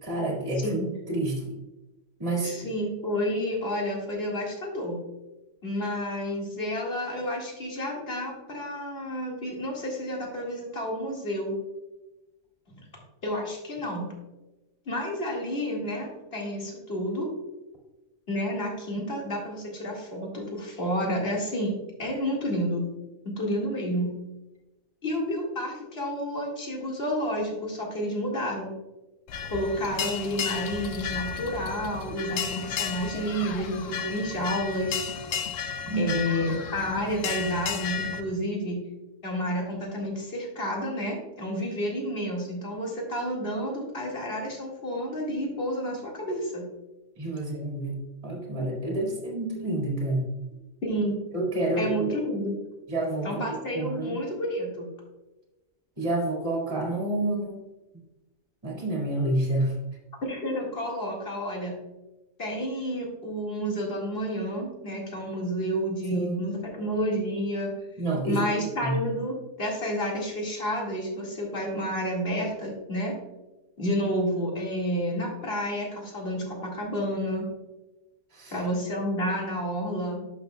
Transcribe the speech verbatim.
Cara, é, foi Sim, muito triste. Mas sim, foi, olha, foi devastador. Mas ela, eu acho que já dá para, não sei se já dá para visitar o museu. Eu acho que não. Mas ali, né, tem isso tudo, né? Na quinta dá para você tirar foto por fora. É assim, é muito lindo. Muito lindo mesmo. E o Bioparque, que é o antigo zoológico, só que eles mudaram. Colocaram ele mais natural, os animais são mais lindos, não ficam em jaulas. É, a área das aves, inclusive, é uma área completamente cercada, né? É um viveiro imenso. Então você tá andando, as araras estão voando ali e pousam na sua cabeça. e você não viu. Olha que maravilha. Deve ser muito lindo, cara. Sim, Eu é muito quero, lindo. já vou É um passeio colocar, muito bonito. já vou colocar no, no- aqui na minha lista. Coloca, olha, tem o Museu do Amanhã, né? Que é um museu de Sim. muita tecnologia, Não, esse, mas saindo dessas áreas fechadas, você vai para uma área aberta, né? De novo, é, na praia, calçadão de Copacabana, para você andar na orla.